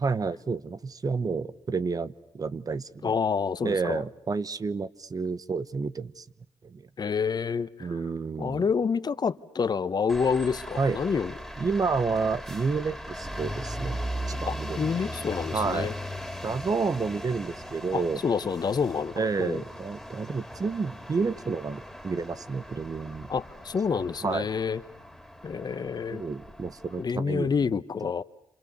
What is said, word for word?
はいはい、そうですね。私はもうプレミアが大好きで、ああ、そうえですか。え毎週末、そうですね、見てますね、プレミア。ええ、うーん。あれを見たかったらワウワウですか？はい。何を？今は ユーネクストですね。一番見あ、れるの。ユーネクストなんですね。はい。ダゾーンも見れるんですけあ、ど、そうだそうだ、ダゾーンもあるえな。うん。えあ、あでも普通に ユーネクストの方が見れますね、プレミアムあ、そうなんですはい。はい。ね。ええ、うん。もうそのプレために、ミアリーグか。